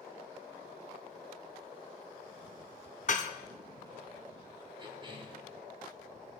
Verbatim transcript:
(no speech)